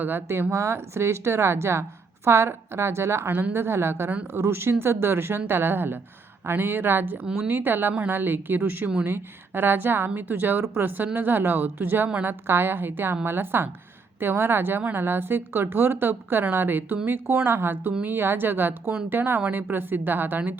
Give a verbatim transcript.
बघा तेव्हा श्रेष्ठ राजा फार राजाला आनंद झाला, कारण ऋषींचं दर्शन त्याला झालं. आणि राज मुनी त्याला म्हणाले की ऋषी मुनी, राजा आम्ही तुझ्यावर प्रसन्न झालो आहोत, तुझ्या मनात काय आहे ते आम्हाला सांग. तेव्हा राजा म्हणाला, असे कठोर तप करणारे तुम्ही कोण आहात? तुम्ही या जगात कोणत्या नावाने प्रसिद्ध आहात आणि